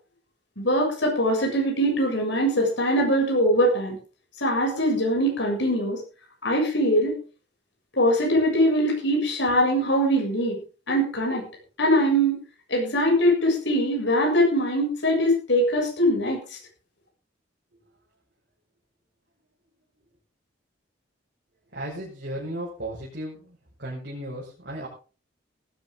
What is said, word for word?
works a positivity to remain sustainable to over time. So as this journey continues, I feel positivity will keep sharing how we live and connect, and I'm excited to see where that mindset is take us to next. As this journey of positive continues, I